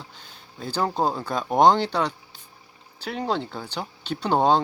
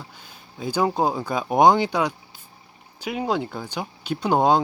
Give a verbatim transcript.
예전 거, 그러니까 어항에 따라 틀린 거니까, 그렇죠? 깊은 어항